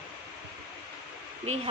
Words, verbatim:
We have